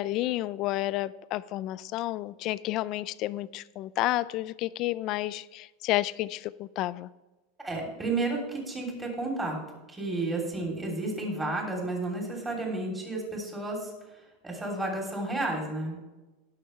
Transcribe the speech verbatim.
a língua, era a formação? Tinha que realmente ter muitos contatos? O que que mais você acha que dificultava? É, primeiro que tinha que ter contato, que, assim, existem vagas, mas não necessariamente as pessoas essas vagas são reais, né.